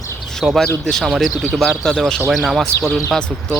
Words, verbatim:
সবার উদ্দেশ্যে আমার এতটুকু বার্তা দেওয়া, সবাই নামাজ পড়বেন পাঁচ ওয়াক্ত,